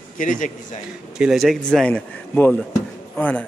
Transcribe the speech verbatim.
Kelajak dizayni. Kelajak dizayni. Bo'ldi. Mana